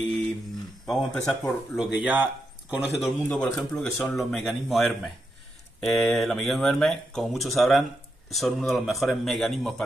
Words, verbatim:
Y vamos a empezar por lo que ya conoce todo el mundo, por ejemplo, que son los mecanismos Hermes. Eh, los mecanismos Hermes, como muchos sabrán, son uno de los mejores mecanismos para